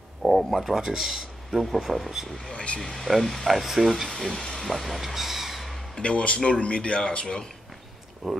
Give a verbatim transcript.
or mathematics. Don't qualify for C. Oh, I see. And I failed in mathematics. There was no remedial as well? Oh,